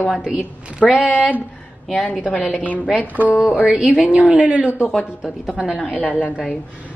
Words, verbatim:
I want to eat bread. Yan, dito ko ilalagay yung bread ko. Or even yung niluluto ko dito, dito ko na lang ilalagay.